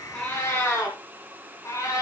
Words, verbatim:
(no speech)